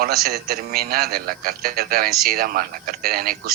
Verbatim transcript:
ahora se determina de la cartera vencida más la cartera en ejecución